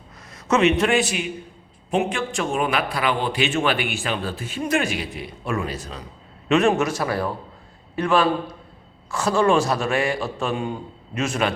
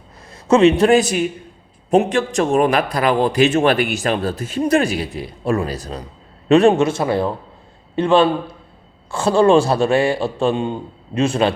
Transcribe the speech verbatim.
그럼 인터넷이 본격적으로 나타나고 대중화되기 시작하면서 더 힘들어지겠지, 언론에서는. 요즘 그렇잖아요. 일반 큰 언론사들의 어떤 뉴스나